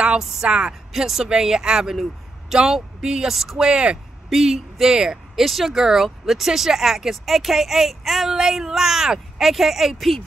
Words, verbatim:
Southside, Pennsylvania Avenue. Don't be a square. Be there. It's your girl, Letitia Atkins, a k a. L A Live, a k a. Pete